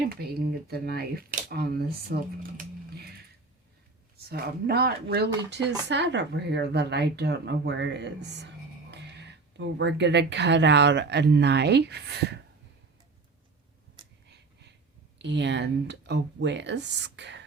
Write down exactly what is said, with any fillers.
bang the knife on the silver. So I'm not really too sad over here that I don't know where it is. But we're going to cut out a knife and a whisk.